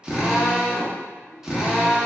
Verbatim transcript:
(no speech)